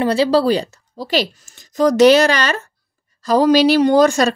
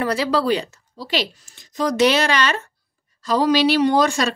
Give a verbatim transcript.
मध्ये बघूयात. Okay, so there R how many more circle